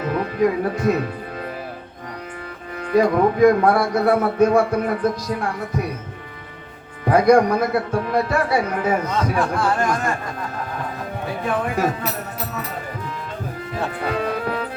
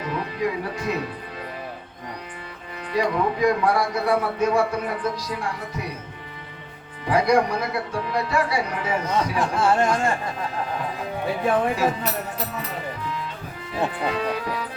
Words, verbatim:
રૂપિયો નથી, એક રૂપિયો મારા ગજામાં દેવા તમને દક્ષિણા નથી. ભાગ્યા મને કે તમને ક્યાં કઈ નડે છે.